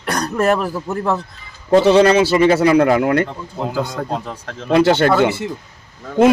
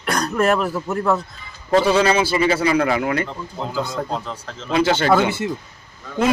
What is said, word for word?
লইয়া বসে তো পরিবার কতজন এমন শ্রমিক আছেন আপনারা? আনুমানিক পঞ্চাশ ষাট জন। কোন